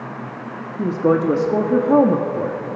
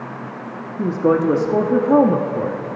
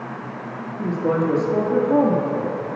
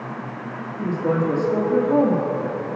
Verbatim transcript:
He was going to escort her home, of course.